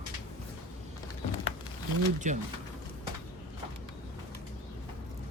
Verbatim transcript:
Good job.